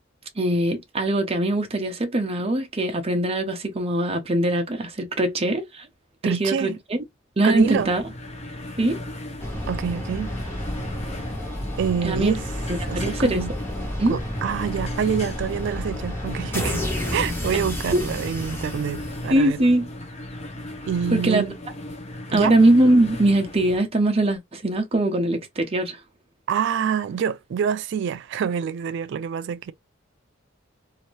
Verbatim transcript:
Eh, algo que a mí me gustaría hacer, pero no hago, es que aprender algo así como aprender a co- a hacer crochet, tejido Crochet, crochet. ¿Lo han con hilo. intentado? ¿Sí? Ok, ok. Eh, A y mí me es así encantaría hacer como... eso. ¿Mm? co- Ah, ya, ah, ya, ya, todavía no lo has hecho. Ok, ok. Voy a buscarlo en internet para Sí, ver. sí. Porque la Y... verdad, ¿Ya? ahora mismo mis actividades están más relacionadas como con el exterior. Ah, yo, yo hacía con el exterior. Lo que pasa es que